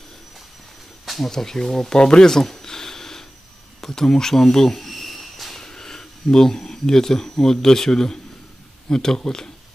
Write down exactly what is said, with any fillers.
Вот так я его пообрезал, потому что он был, был где-то вот до сюда. Вот так вот.